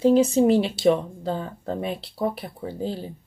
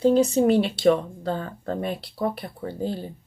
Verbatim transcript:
Tem esse mini aqui, ó, da, da M A C, qual que é a cor dele?